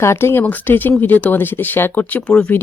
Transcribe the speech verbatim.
Cutting এবং stitching video তোমাদের সাথে শেয়ার করছি। পুরো ভিডিও